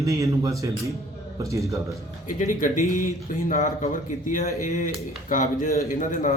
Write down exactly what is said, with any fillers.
ਨੇ ਇਹਨੂੰ ਬਸ salary purchase ਕਰਦਾ ਸੀ। ਇਹ ਜਿਹੜੀ ਗੱਡੀ ਤੁਸੀਂ ਨਾਲ ਰਿਕਵਰ ਕੀਤੀ ਆ ਇਹ ਕਾਗਜ਼ ਇਹਨਾਂ ਦੇ ਨਾਲ